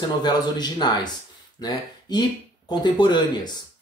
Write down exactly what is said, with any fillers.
novelas originais, né? E contemporâneas.